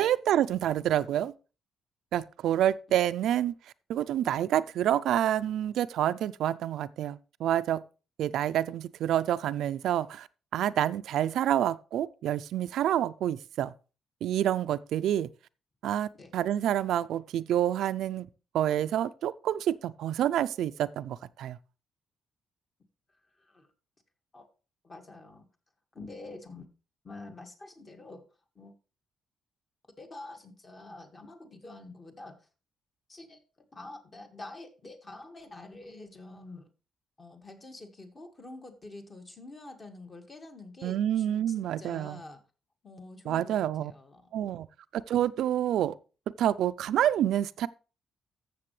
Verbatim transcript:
때에 따라 좀 다르더라고요. 그러니까 고럴 때는 그리고 좀 나이가 들어간 게 저한테는 좋았던 것 같아요. 좋아져 이게 나이가 좀씩 들어져 가면서 '아 나는 잘 살아왔고 열심히 살아오고 있어.' 이런 것들이 아 네. 다른 사람하고 비교하는 거에서 쪼끔씩 더 벗어날 수 있었던 것 같아요. 어 맞아요. 근데 정말 말씀하신 대로 어 어 내가 진짜 남하고 비교하는 것보다 사실은 그 다음 나 나의 내 다음의 나를 좀 어 발전시키고 그런 것들이 더 중요하다는 걸 깨닫는 게 음 맞아요. 진짜 어 좋은 것 맞아요. 같아요. 어 그러니까 저도 그렇다고 가만히 있는 스타일